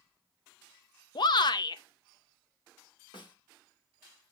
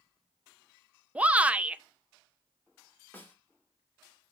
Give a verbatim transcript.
Why?